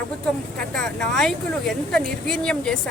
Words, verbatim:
ప్రభుత్వం గత నాయకులు ఎంత నిర్వీర్యం చేశారు.